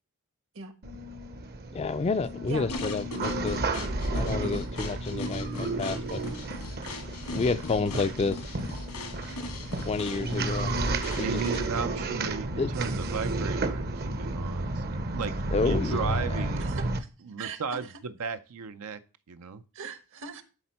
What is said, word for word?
Yeah. Yeah, we had a we had Yeah. a setup like this. I don't want to get too much into my, my past, but we had phones like this twenty years ago. You need an option where you can turn the vibrator on. Like oh. You're driving, massage the back of your neck, you know?